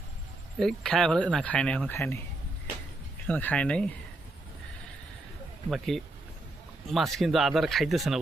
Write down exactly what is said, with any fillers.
এই খাই ফেলে না, খাই নাই, এখন খাই নাই, এখন খাই নাই। বাকি মাছ কিন্তু আদার খাইতেছে না।